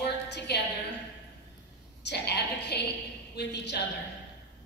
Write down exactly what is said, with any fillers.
Work together to advocate with each other.